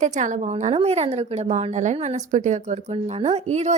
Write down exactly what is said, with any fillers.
చాలా బాగున్నాను. మీరందరూ కూడా బాగుండాలని మనస్ఫూర్తిగా కోరుకుంటున్నాను. ఈరోజు